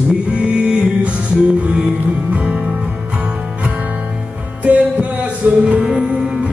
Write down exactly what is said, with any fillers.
We used to leave, then pass the moon.